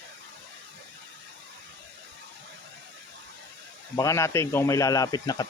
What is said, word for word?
Baka natin kung may lalapit na kat